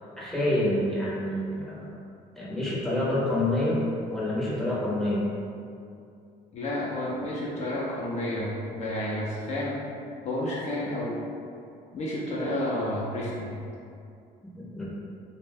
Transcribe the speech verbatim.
خاين يعني مشي بطريقة غير قانونية ولا مشي بطريقة قانونية؟ لا، هو مشي بطريقة قانونية بقى يعني، بس فاهم، هو مش خاين أو مشي بطريقة رخمة.